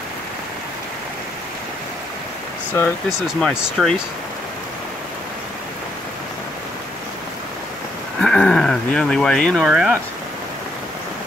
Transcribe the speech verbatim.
So this is my street. The only way in or out